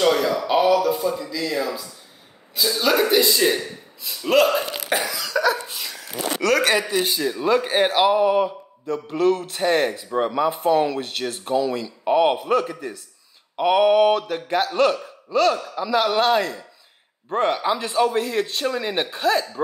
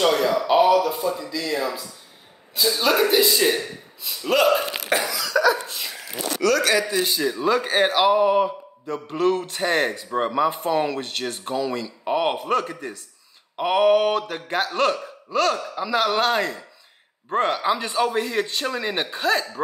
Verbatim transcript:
show y'all all the fucking D Ms. Look at this shit. Look. Look at this shit. Look at all the blue tags, bro. My phone was just going off. Look at this. All the guy. Look. Look. I'm not lying. Bruh, I'm just over here chilling in the cut, bro.